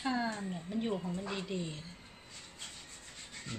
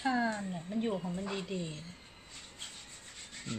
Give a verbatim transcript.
ทานเนี่ยมันอยู่ของมันดีๆ